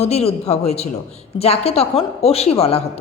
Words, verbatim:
নদীর উদ্ভব হয়েছিল, যাকে তখন অসি বলা হতো।